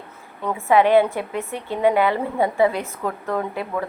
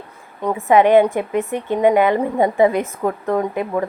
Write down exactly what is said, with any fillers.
ఇంక సరే అని చెప్పేసి కింద నేల మీద అంతా వేసి కొడుతూ ఉంటే బుడత